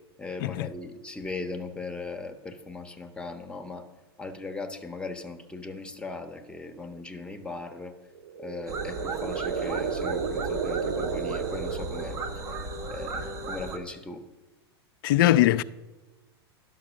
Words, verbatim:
eh, magari si vedono per, per fumarsi una canna, no? Ma altri ragazzi che magari stanno tutto il giorno in strada, che vanno in giro nei bar, eh, è più facile che siano influenzati da altre compagnie. Poi non so come, eh, come la pensi tu. Ti devo dire